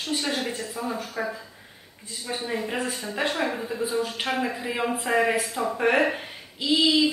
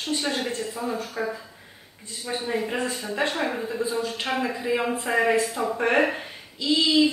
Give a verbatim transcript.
Myślę, że wiecie co, na przykład gdzieś właśnie na imprezę świąteczną, jakby do tego założyć czarne kryjące rajstopy i